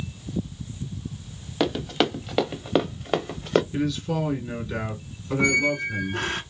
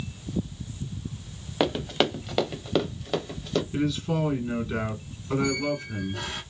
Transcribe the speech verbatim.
It is folly, no doubt, but I love him.